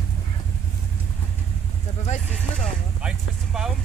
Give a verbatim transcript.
Dabei weiß ich es nicht, aber. Reicht bis zum Baum?